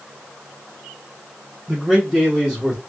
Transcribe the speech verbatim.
The great dailies were